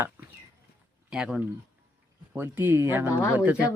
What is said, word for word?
এখন প্রতি এখন